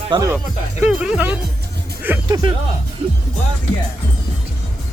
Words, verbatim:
Tanıyor.